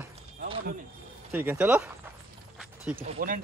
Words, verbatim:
ठीक है चलो ठीक है।